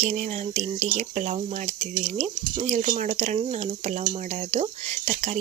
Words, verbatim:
ಅದಕ್ಕೇ ನಾನು ತಿಂಡಿಗೆ ಪಲಾವ್ ಮಾಡ್ತಿದ್ದೀನಿ. ಎಲ್ಲರೂ ಮಾಡೋ ಥರನೇ ನಾನು ಪಲಾವ್ ಮಾಡೋದು. ತರಕಾರಿ